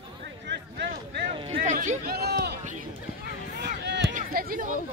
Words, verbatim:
Qu'est-ce que t'as dit? Qu'est-ce que t'as dit, Laurent?